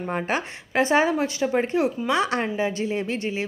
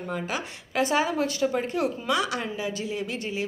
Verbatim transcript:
అన్నమాట. ప్రసాదం వచ్చేటప్పటికి ఉప్మా అండ్ జిలేబీ జిలేబీ